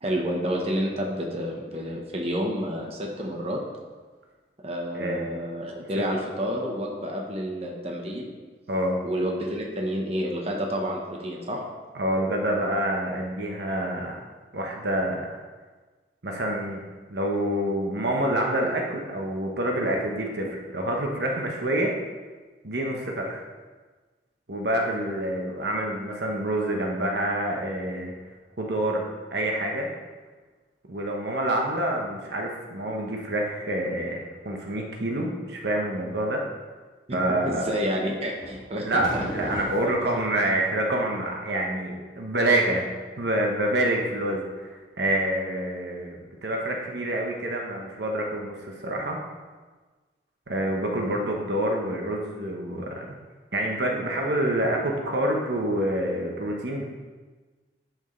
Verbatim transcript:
حلو، أنت قُلت لي إن أنت بت ب في اليوم ست مرات، آآ آآ قُلت لي على ست الفطار، ووجبة قبل التمرين، آه. والوجبتين التانيين إيه؟ الغدا طبعًا بروتين صح؟ آه، الغدا بقى أدّيها واحدة مثلًا لو ماما اللي عاملة الأكل أو طلب الأكل دي بتفرق، لو هاطلب فراخ مشوية دي نُص فرخة، وبقى بال أعمل مثلًا رز جنبها، آآ خضار، أي حاجة. ولو ماما اللي عاملة مش عارف ماما بتجيب فراخ خمسمية كيلو، مش فاهم الموضوع ده. ف إزاي يعني؟ لأ، أنا باقول رقم رقم يعني ببلاغة، ب بابالغ في الوزن. آآ بتبقى فراخ كبيرة أوي كده، ما مش باقدر آكل النُص الصراحة. آآ وباكل برضه خضار ورز و يعني ب باحاول آخُد carb وبروتين